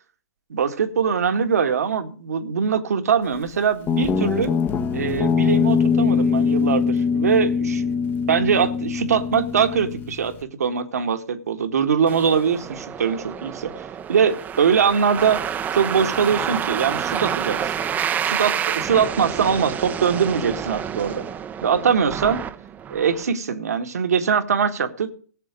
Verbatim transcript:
Basketbolun önemli bir ayağı ama bu, bununla kurtarmıyor. Mesela bir türlü e, bileğimi oturtamadım ben yıllardır. Ve şu, bence at, şut atmak daha kritik bir şey atletik olmaktan basketbolda. Durdurulamaz olabilirsin şutların çok iyiyse. Bir de öyle anlarda çok boş kalıyorsun ki. Yani şut atacaksın. Şut, at, şut atmazsan olmaz. Top döndürmeyeceksin artık orada. Ve atamıyorsan e, eksiksin. Yani şimdi geçen hafta maç yaptık.